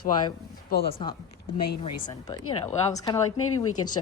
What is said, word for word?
Why, well, that's not the main reason, but, you know, I was kind of like, maybe we can shift.